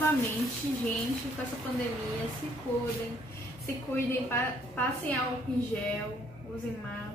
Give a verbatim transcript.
Novamente, gente, com essa pandemia, se cuidem, se cuidem, passem álcool em gel, usem máscara.